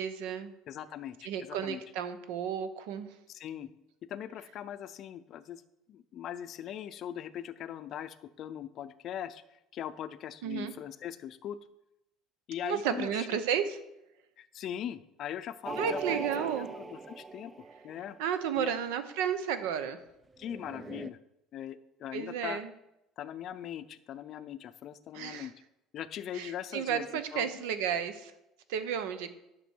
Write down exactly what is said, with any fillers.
Se Exatamente, exatamente. reconectar um pouco. Sim. E também pra ficar mais, assim, às vezes mais em silêncio ou de repente eu quero andar escutando um podcast, que é o podcast de Uhum. francês que eu escuto, e aí Nossa, tá quando eu aprendendo chego francês? Sim, aí eu já falo Ai, já que falo francês legal. há bastante tempo. É, Ah, eu tô e morando na França agora. Que maravilha. Eh, Pois ainda tá é. tá na minha mente, tá na minha mente, a França tá na minha mente. Já estive aí Tem diversas vários vezes, então podcasts legais. Você esteve onde?